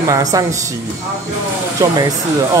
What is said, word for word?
马上洗就没事了哦。